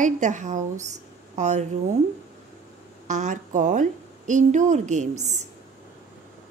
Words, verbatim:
Inside the house or room are called indoor games.